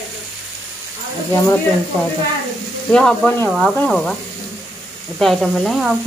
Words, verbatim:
आज आम paint shirt ये हेनी आ कहीं हम एत आइटम है।